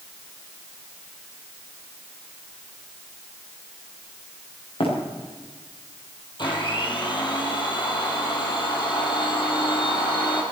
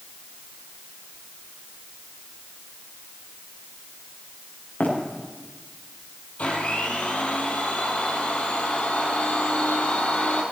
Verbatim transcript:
(no speech)